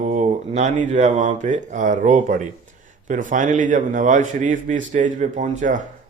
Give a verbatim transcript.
वो नानी जो है वहाँ पे रो पड़ी। फिर फाइनली जब नवाज शरीफ भी स्टेज पे पहुंचा